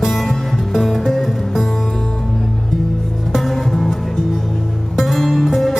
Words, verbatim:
(no speech)